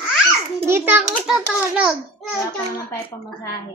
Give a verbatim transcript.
Dito ako tutulog. Wala pa naman tayo pamasahe.